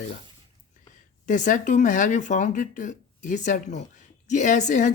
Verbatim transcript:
They said to him, have you found it? He said no. ये ऐसे हैं